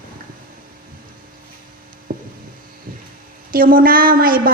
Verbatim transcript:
Tiêu mô na mày bà